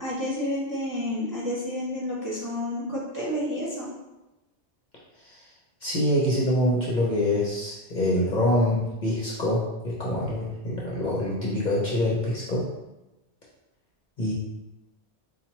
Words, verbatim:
Allá sí venden allá sí venden lo que son cócteles y eso. Sí, aquí se toma mucho lo que es el ron, pisco, que es como el, lo, lo típico de Chile, el pisco.